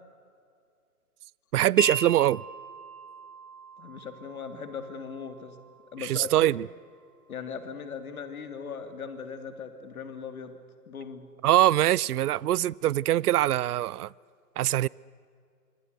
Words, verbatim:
ما بحبش افلامه قوي. مش افلامه، انا بحب افلامه موت بس مش بس ستايلي. يعني افلامي القديمه دي اللي هو جامده، اللي هي زي بتاعت ابراهيم الابيض، بوم. اه ماشي، ما لا بص انت بتتكلم كده على اثري.